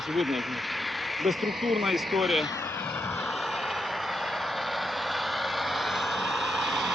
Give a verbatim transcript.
Видно, безструктурна історія.